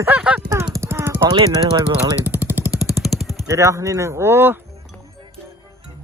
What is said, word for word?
ของเล่นนะทุกคนของเล่นเดี๋ยวเดี๋ยวนิดนึงโอ้